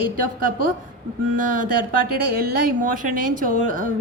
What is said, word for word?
eight of cup third പാർട്ടിയുടെ എല്ലാ ഇമോഷനെയും ചോ